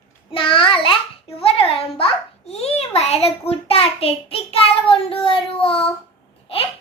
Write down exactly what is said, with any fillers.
നാളെ ഇവർ വരുമ്പോ ഈ വര കൂട്ടാട്ടെട്ടിക്കാല കൊണ്ടുവരുവോ? ഏ